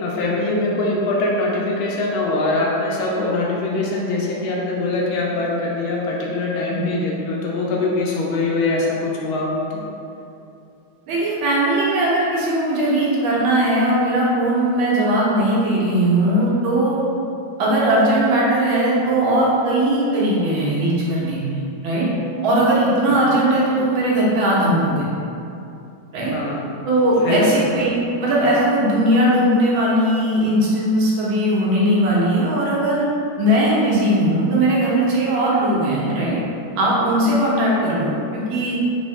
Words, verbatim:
Family में कोई important notification ना हो और आपने सब नोटिफ़िकेशन जैसे कि आपने बोला कि आप बंद कर दिया, पर्टिकुलर टाइम पे ही देखते हो, तो वो कभी मिस हो गई हो या ऐसा कुछ हुआ हो तो? देखिए, फैमिली में अगर किसी को मुझे रीच करना है और मेरा फ़ोन मैं जवाब नहीं दे रही हूँ, तो अगर अर्जेंट मैटर है तो और कई तरीके हैं रीच करने के, राइट? और अगर इतना अर्जेंट है तो तुम मेरे घर पे आ धमकी दे दो, राइट? हाँ, तो वेरी ऐसी सिंपल। कोई मतलब ऐसा कोई दुनिया डूबने वाली इंस्टेंस कभी होने नहीं वाली है और अगर मैं बिज़ी हूँ, तो मेरे घर में छह और लोग हैं, राइट? आप उनसे कॉन्टैक्ट कर लो क्योंकि